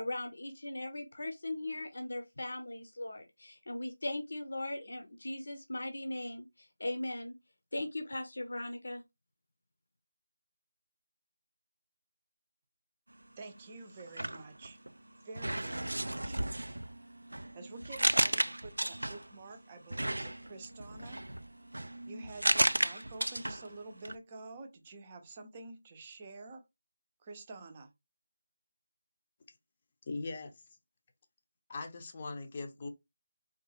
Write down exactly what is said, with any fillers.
around each and every person here and their families, Lord. And we thank you, Lord, in Jesus' mighty name. Amen. Thank you, Pastor Veronica. Thank you very much. Very, very much. As we're getting ready to put that bookmark, I believe that Kristana, you had your mic open just a little bit ago. Did you have something to share? Kristana. Yes, I just want to give glory